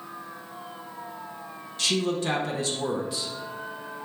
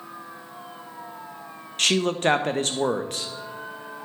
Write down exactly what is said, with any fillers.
She looked up at his words.